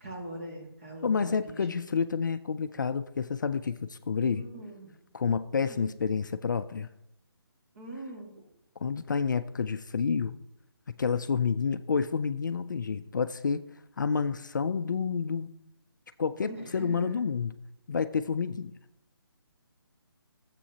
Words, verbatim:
Calor é, Pô, calor mas época de realmente. frio também é complicado, porque você sabe o que que eu descobri? Hum, Com uma péssima experiência própria? hum, Quando tá em época de frio, aquelas formiguinhas. Oi, formiguinha não tem jeito. Pode ser a mansão do, do, de qualquer ser humano do mundo. Vai ter formiguinha.